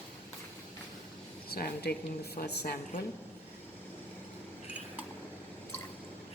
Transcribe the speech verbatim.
So I am taking the first sample.